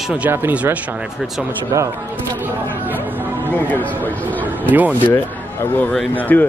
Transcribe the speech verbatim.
Japanese restaurant I've heard so much about. You won't get it spicy. You won't do it. I will right now. Do it.